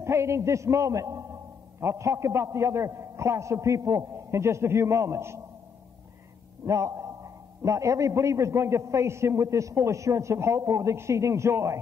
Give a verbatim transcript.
anticipating this moment. I'll talk about the other class of people in just a few moments. Now, not every believer is going to face him with this full assurance of hope or with exceeding joy.